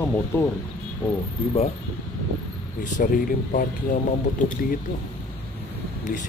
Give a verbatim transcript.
motor. Oh, di ba? May sariling parking ang mga motor dito. Hindi